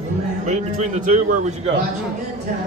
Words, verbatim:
Between the two, where would you go?